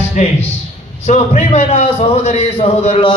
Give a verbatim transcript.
States. So ప్రియమైన సహోదరి సహోదరుల